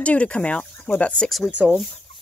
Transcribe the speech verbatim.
Due to come out. We're about six weeks old.